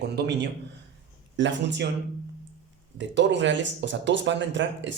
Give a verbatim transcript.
condominio, la función de todos los reales, o sea, todos van a entrar